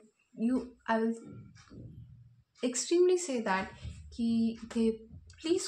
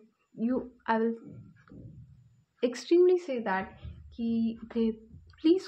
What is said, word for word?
you I will extremely say that कि they please